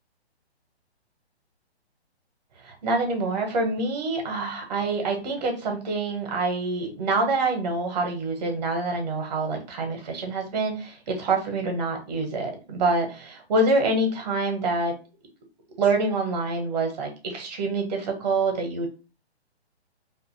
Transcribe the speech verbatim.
Not anymore. For me, uh, I I think it's something I now that I know how to use it, now that I know how like time efficient has been, it's hard for me to not use it. But was there any time that learning online was like extremely difficult that you